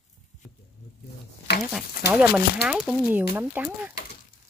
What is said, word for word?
Đấy các bạn, nãy giờ mình hái cũng nhiều nấm trắng á.